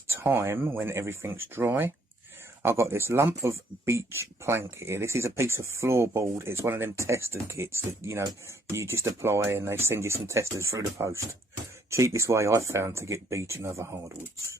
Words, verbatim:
time when everything's dry. I've got this lump of beach plank here. This is a piece of floorboard. It's one of them tester kits that, you know, you just apply and they send you some testers through the post. Cheapest way I've found to get beech and other hardwoods.